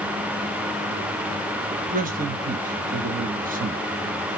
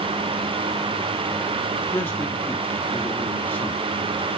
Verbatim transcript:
Here's the